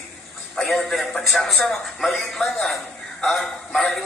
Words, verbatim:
Ayan, pinagsama-sama, maliit man yan, ah, malaki